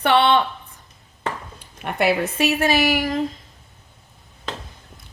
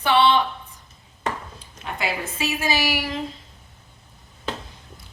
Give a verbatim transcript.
salt, my favorite seasoning,